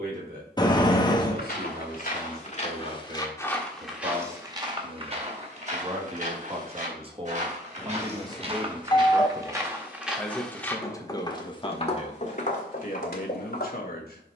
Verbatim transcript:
weight of it. So let's see how this sounds to play it out there. The cross, the Bharatiya pops out of his hole, finding the subordinates unbreakable, as if determined to go to the fountainhead. He had made no charge.